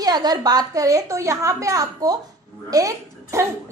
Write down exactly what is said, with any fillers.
की अगर बात करें तो यहाँ पे आपको एक